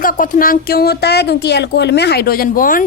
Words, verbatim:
का क्वथनांक क्यों होता है? क्योंकि अल्कोहल में हाइड्रोजन बॉन्ड